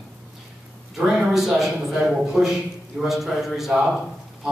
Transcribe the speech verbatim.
During a recession, the Fed will push U S Treasuries out,